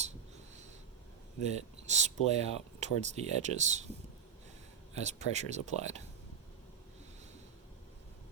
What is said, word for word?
that splay out towards the edges as pressure is applied.